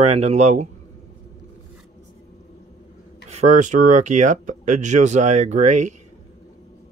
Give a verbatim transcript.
Brandon Lowe. First rookie up, Josiah Gray.